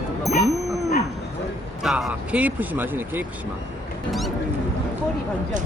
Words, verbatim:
음, 딱 케이에프씨 맛이네. 케이에프씨 맛. 꼬리 반지